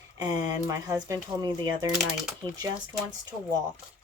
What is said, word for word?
And my husband told me the other night he just wants to walk